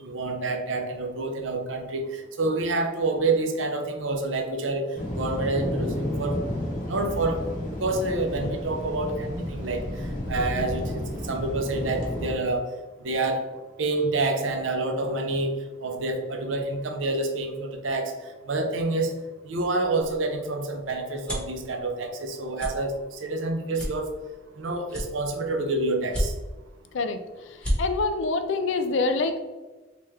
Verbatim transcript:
we want that that kind of growth in our country. So we have to obey this kind of thing also, like which are government has introduced for, not for, because uh, when we talk about anything like, uh, as you, think- some people say that they're uh, they are paying tax and a lot of money of their particular income they are just paying for the tax. But the thing is, you are also getting from some benefits from these kind of taxes. So as a citizen, it is your, you know, responsibility to give your tax. Correct. And one more thing is there, like